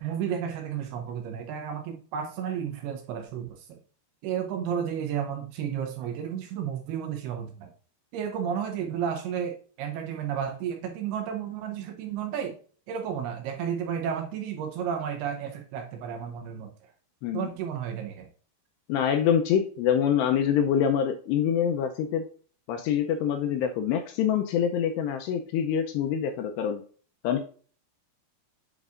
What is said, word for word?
Movie দেখার সাথে কিন্তু সম্পর্কিত না, এটা আমাকে পার্সোনালি ইনফ্লুয়েন্স করা শুরু করছে। এরকম ধরো যে এই যে যেমন থ্রি ইডিয়টস মুভিটা কিন্তু শুধু মুভির মধ্যে সীমাবদ্ধ থাকে, এরকম মনে হয় যে এগুলো আসলে এন্টারটেনমেন্ট না, বা একটা তিন ঘন্টার মুভি মানে শুধু তিন ঘন্টায় এরকমও না, দেখা দিতে পারে এটা আমার তিরিশ বছর আমার এটা এফেক্ট রাখতে পারে আমার মনের মধ্যে। তোমার কি মনে হয় এটা নিয়ে? না, একদম ঠিক। যেমন আমি যদি বলি আমার ইঞ্জিনিয়ারিং ভার্সিটিতে ভার্সিটিতে তোমার যদি দেখো ম্যাক্সিমাম ছেলেপেলে এখানে আসে এই থ্রি ইডিয়টস মুভি দেখার কারণে। কারণ